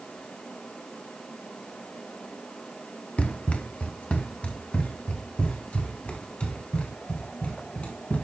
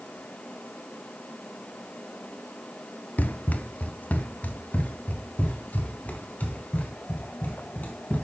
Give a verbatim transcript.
(no speech)